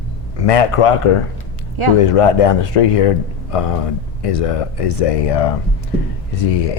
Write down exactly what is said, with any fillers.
Matt Crocker, yeah. who is right down the street here, uh, is a is a uh, is he